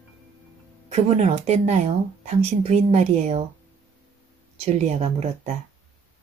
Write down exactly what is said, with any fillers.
그분은 어땠나요? 당신 부인 말이에요. 줄리아가 물었다.